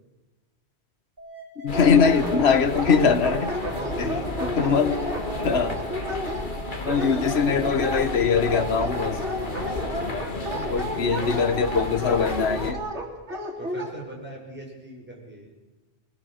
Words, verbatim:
नाही, नाही. नागात नाही जाणार आहे. मग हां. मैं यूजीसी नेट वगैरह की तैयारी कर रहा हूँ बस। कोई पीएचडी करके प्रोफेसर बन जाएँगे। प्रोफेसर बनना है पीएचडी करके।